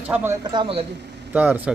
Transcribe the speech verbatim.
kasama agad yun. Tarsa.